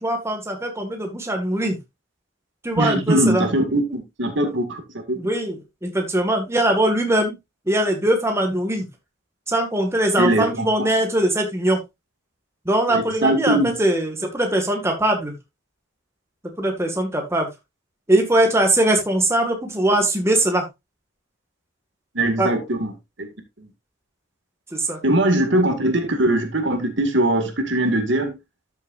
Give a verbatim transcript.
Trois femmes, ça fait combien de bouches à nourrir? Tu vois un peu cela? Ça fait beaucoup. Ça fait beaucoup. Ça fait beaucoup. Oui, effectivement. Il y a d'abord lui-même et il y a les deux femmes à nourrir, sans compter les enfants les qui vont naître de cette union. Donc la polygamie, en fait, c'est pour les personnes capables. C'est pour les personnes capables. Et il faut être assez responsable pour pouvoir assumer cela. Exactement. Exactement. C'est ça. Et moi, je peux compléter que je peux compléter sur ce que tu viens de dire.